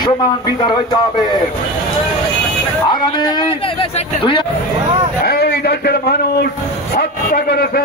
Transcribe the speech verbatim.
সমান বিচার হইতে হবে। আগামী এই দেশের মানুষ হত্যা করেছে।